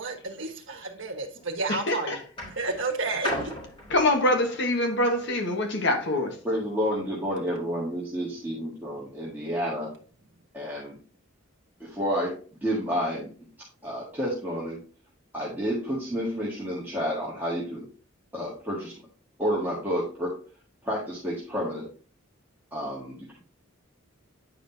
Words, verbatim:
At least five minutes, but yeah, I'll call you. Okay. Come on, Brother Stephen. Brother Stephen, what you got for us? Praise the Lord and good morning, everyone. This is Stephen from Indiana. And before I give my uh, testimony, I did put some information in the chat on how you can uh, purchase, order my book, per, Practice Makes Permanent. Um, you can